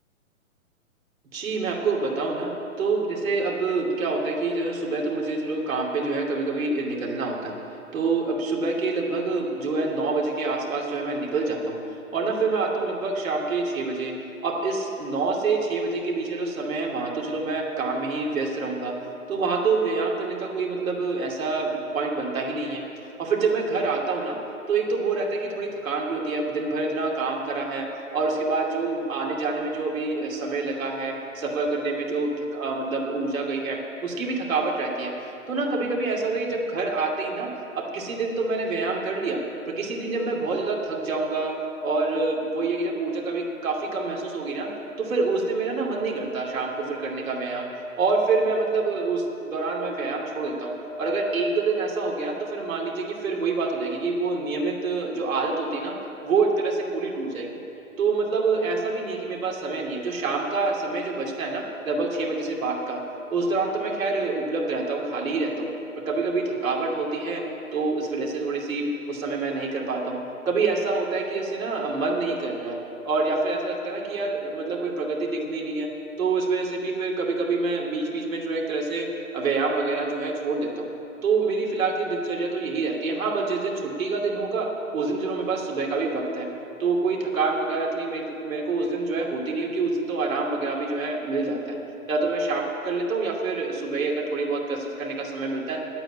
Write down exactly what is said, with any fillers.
जी, मैं आपको बताऊँ ना, तो जैसे अब क्या होता है कि जो है सुबह तो मुझे चलो काम पे जो है कभी-कभी निकलना होता है। तो अब सुबह के लगभग जो है नौ बजे के आस-पास जो है मैं निकल जाता हूँ और ना फिर मैं आता हूँ लगभग शाम के छह बजे। अब इस नौ से छह बजे के बीच का जो समय है वहाँ तो चलो मैं काम में ही व्यस्त रहूँगा। तो वहाँ तो व्यायाम करने का कोई मतलब ऐसा पॉइंट बनता ही नहीं है। और फिर जब मैं घर आता हूँ ना, तो एक तो वो रहता है कि थोड़ी थकान भी होती है, दिन भर इतना काम करा है और उसके बाद जो आने-जाने में जो अभी समय लगा है, सफ़र करने में जो थक अ, मतलब ऊर्जा गई है, उसकी भी थकावट रहती है। तो ना कभी-कभी ऐसा होता है कि जब घर आते ही ना अब किसी दिन तो मैंने व्यायाम कर लिया, पर किसी दिन जब मैं बहुत ज़्यादा थक जाऊँगा और वही है कि जब ऊर्जा कभी काफ़ी कम महसूस होगी ना, तो फिर उस दिन मेरा ना मन नहीं करता शाम को फिर करने का व्यायाम और फिर मैं मतलब उस दौरान मैं व्यायाम छोड़ देता हूँ। और अगर एक दो दिन ऐसा हो गया, तो फिर मान लीजिए कि फिर वही बात हो जाएगी कि वो नियमित जो आदत होती है ना, वो एक तरह से पूरी टूट जाएगी। तो मतलब ऐसा भी नहीं है कि मेरे पास समय नहीं है, जो शाम का समय जो बचता है ना, लगभग छह बजे से बाद का, उस दौरान तो मैं ख़ैर उपलब्ध रहता हूँ, खाली ही रहता हूँ। पर कभी-कभी थकावट होती है, तो इस वज़ह से थोड़ी-सी उस समय मैं नहीं कर पाता हूँ। कभी ऐसा होता है कि जैसे ना मन नहीं कर रहा और या फिर ऐसा लगता है ना कि यार मतलब कोई प्रगति दिख नहीं रही है, तो इस वज़ह से भी फिर कभी-कभी मैं बीच-बीच में जो है एक तरह से अ, व्यायाम वग़ैरह जो है छोड़ देता हूँ। तो मेरी फ़िलहाल की दिनचर्या तो यही रहती है। हाँ, बस जिस दिन छुट्टी का दिन होगा, उस दिन चलो मेरे पास सुबह का भी वक़्त है। तो कोई थकान वगैरह इतनी मेरे मेरे को उस दिन जो है होती नहीं है क्योंकि उस दिन तो आराम वगैरह भी जो है मिल जाता है। या तो मैं शाम को कर लेता हूँ या फिर सुबह ही अगर थोड़ी बहुत कसरत करने का समय मिलता है